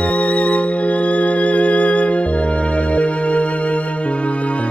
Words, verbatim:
(no speech)